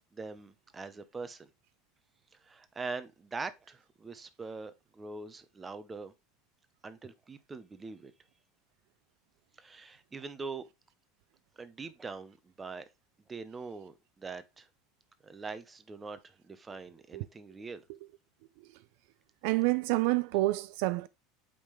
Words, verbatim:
them as a person. And that whisper grows louder until people believe it, even though uh, deep down by they know that uh, likes do not define anything real. And when someone posts something